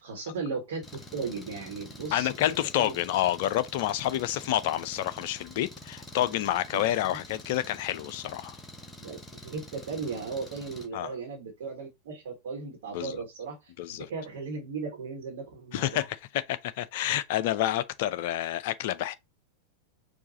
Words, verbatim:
خاصةً لو كلته في طاجن يعني أنا بُص كلته في طاجن آه، جرّبته مع أصحابي بس في مطعم الصراحة مش في البيت، طاجن مع كوارع وحاجات كده كان حلو الصراحة. لأ دي حتّة تانية آه، طاجن ورق آه. العنب بالكوارع ده من أشهر الطواجن بتاع برّه بالضبط، الصراحة، أنت كده بالضبط. هتخلّيني أجي لك وننزل ناكل مع بعض. أنا بقى أكتر أكلة باح